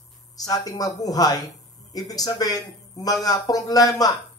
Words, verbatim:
sa ating mabuhay, ibig sabihin, mga problema